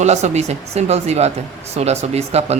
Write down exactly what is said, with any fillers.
सोलह सौ बीस है, सिंपल सी बात है। सोलह सौ बीस का